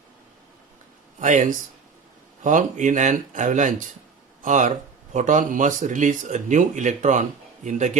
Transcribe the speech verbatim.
Ions formed in an avalanche or photon must release a new electron in the gap.